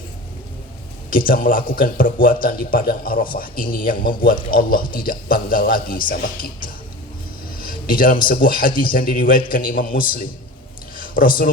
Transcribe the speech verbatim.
Kita melakukan perbuatan di padang Arafah ini yang membuat Allah tidak bangga lagi sama kita. Di dalam sebuah hadis yang diriwayatkan Imam Muslim, Rasulullah